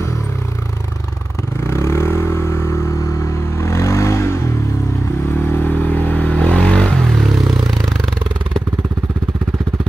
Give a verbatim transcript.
(no speech)